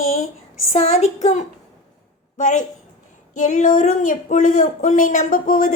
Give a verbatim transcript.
சாதிக்கும் வரை எல்லோரும் எப்பொழுதும் உன்னை நம்ப போவது